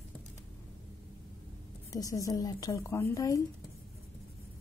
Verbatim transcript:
This is a lateral condyle.